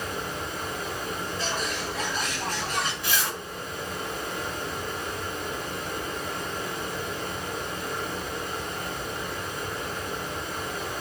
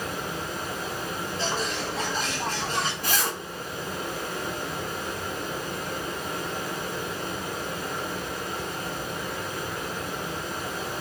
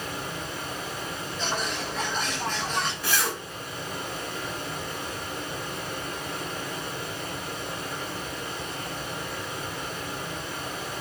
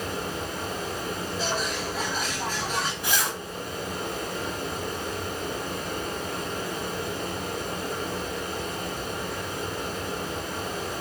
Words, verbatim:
(no speech)